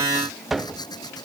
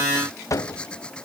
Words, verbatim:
(no speech)